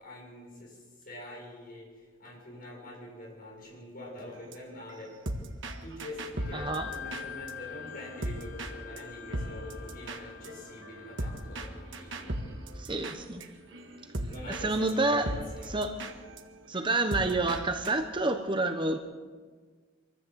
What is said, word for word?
anche se, se hai anche un armadio invernale, diciamo un guardaroba invernale, tutti questi tipi uh-huh. naturalmente non prendi li puoi trovare lì, che sono un pochino inaccessibili, ma tanto sì, sì. E secondo te so, secondo te è meglio a cassetto oppure col